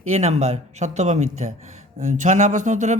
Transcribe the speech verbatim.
এ number, সত্য বা মিথ্যা। ছয় নম্বর প্রশ্ন উত্তর হবে